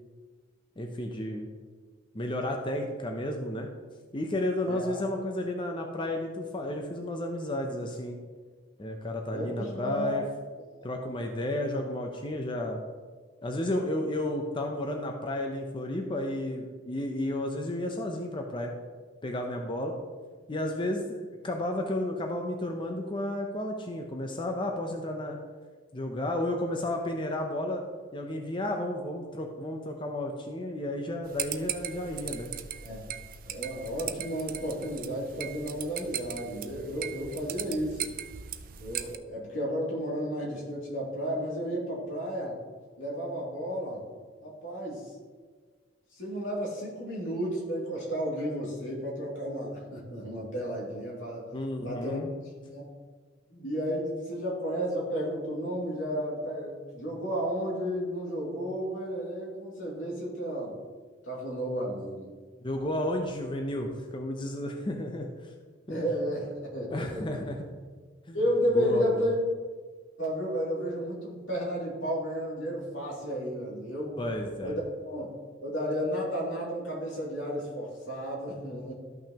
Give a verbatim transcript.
enfim, de melhorar a técnica mesmo, né? E querendo ou não, às vezes é uma coisa ali na, na praia, ali tu fa... eu já fiz umas amizades assim. É, o cara tá ali na praia, troca uma ideia, joga uma altinha, já. Às vezes eu, eu, eu tava morando na praia ali em Floripa e, e, e eu, às vezes eu ia sozinho pra praia, pegava minha bola e às vezes acabava que eu acabava me turmando com a, com a altinha. Começava, ah, posso entrar na. jogar, ou eu começava a peneirar a bola e alguém vinha, ah, vamos, vamos, tro vamos trocar uma altinha e aí já, daí já, já ia, né? É, é uma ótima oportunidade de fazer novas amizades. Eu, eu fazia isso. Eu, é porque agora estou morando mais distante da praia, mas eu ia para a praia, levava a bola, rapaz, você não leva cinco minutos para encostar alguém em você, para trocar uma, uma peladinha, para uhum. bater um... E aí você já conhece, já pergunta o nome, já jogou aonde, não jogou, aí quando você vê, você tá, tá com um novo amigo. Jogou aonde, juvenil? Como diz. É. Eu deveria ter. Tá vendo, velho? Eu vejo muito perna de pau ganhando dinheiro fácil aí, velho. Eu, pois é. eu, eu daria nada, nada, um cabeça de área esforçado.